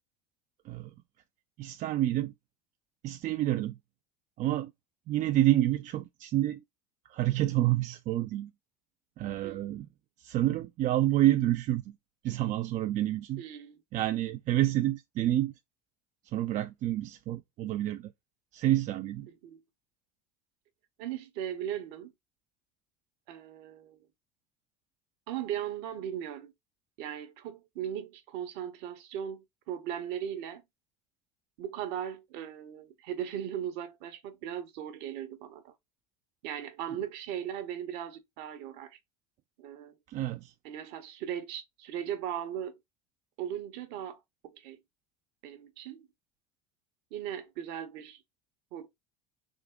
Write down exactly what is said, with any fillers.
Ee, ister miydim? İsteyebilirdim. Ama yine dediğim gibi çok içinde hareket olan bir spor değil. Ee, sanırım yağlı boyaya dönüşürdü bir zaman sonra benim için. Hmm. Yani heves edip deneyip sonra bıraktığım bir spor olabilirdi. Sen ister miydin? Hı hı. Ben isteyebilirdim. Ee, ama bir yandan bilmiyorum. Yani çok minik konsantrasyon problemleriyle bu kadar e, hedefinden uzaklaşmak biraz zor gelirdi bana da. Yani anlık şeyler beni birazcık daha yorar. Ee, Evet. hani mesela süreç sürece bağlı olunca da okey benim için. Yine güzel bir